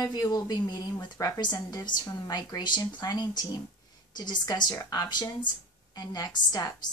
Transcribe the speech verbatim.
of you will be meeting with representatives from the migration planning team to discuss your options and next steps.